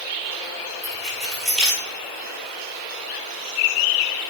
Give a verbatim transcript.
(no speech)